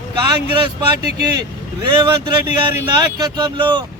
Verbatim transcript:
కాంగ్రెస్ పార్టీకి రేవంత్ రెడ్డి గారి నాయకత్వంలో